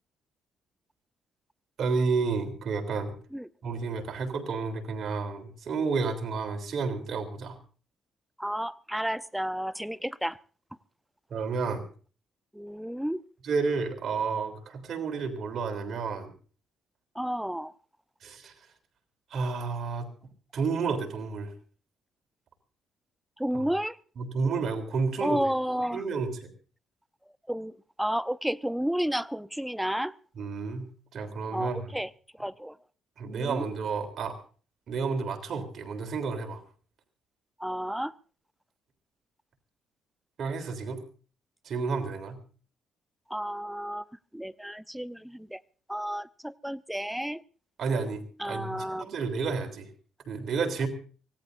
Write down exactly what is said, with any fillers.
아니, 그 약간, 음. 우리 지금 약간 할 것도 없는데 그냥 스무고개 같은 거 하면 시간 좀 때워보자. 어, 알았어. 재밌겠다. 그러면 음, 주제를, 어, 그 카테고리를 뭘로 하냐면, 어, 아, 동물 어때, 동물? 아, 동물? 뭐 동물 말고 곤충도 돼. 어, 생명체. 동, 아, 오케이. 동물이나 곤충이나. 음, 자, 어, 그러면 오케이. 좋아, 좋아. 내가 음, 먼저, 아, 내가 먼저 맞춰볼게. 먼저 생각을 해봐. 어, 생각했어, 지금? 질문하면 되는 거야? 어, 내가 질문한데, 어, 첫 번째, 아니, 아니, 아니, 첫 어, 번째를 내가 해야지. 그, 내가 질문,